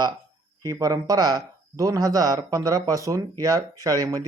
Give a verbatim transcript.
ही परंपरा दोन हजार पंधरा पासून या शाळेमध्ये